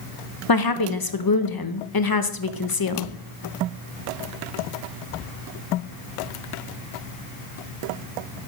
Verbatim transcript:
My happiness would wound him and has to be concealed.